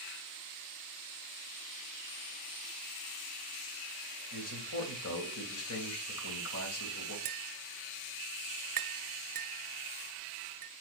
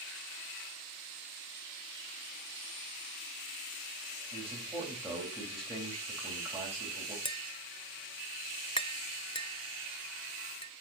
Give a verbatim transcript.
It is important, though, to distinguish between classes of work.